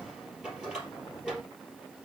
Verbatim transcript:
(no speech)